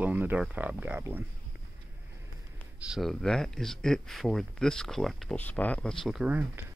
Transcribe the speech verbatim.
glow-in-the-dark hobgoblin. So that is it for this collectible spot. Let's look around.